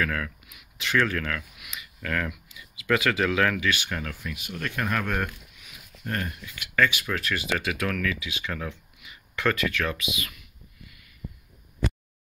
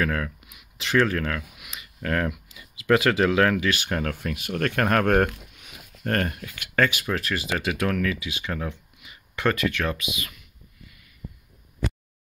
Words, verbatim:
Trillionaire, trillionaire. Uh, it's better they learn this kind of thing so they can have a, a expertise that they don't need these kind of petty jobs.